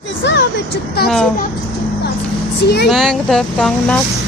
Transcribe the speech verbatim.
Sabe, çok tatlı, çok tatlı. Maakt de kangas.